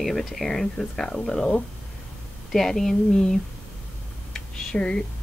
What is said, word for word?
I give it to Aaron because it's got a little Daddy and Me shirt.